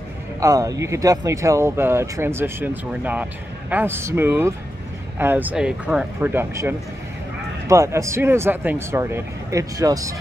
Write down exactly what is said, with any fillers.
Uh, you could definitely tell the transitions were not as smooth as a current production, but as soon as that thing started, it just